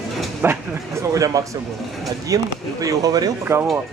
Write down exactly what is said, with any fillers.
Сколько у тебя максимум было? Один? Ты уговорил? Кого?